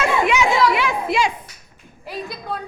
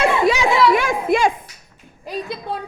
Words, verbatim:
এই যে কোন